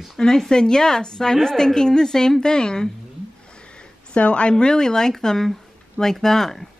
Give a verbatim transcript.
And I said, yes, yes. I was thinking the same thing. Mm-hmm. So I really like them like that.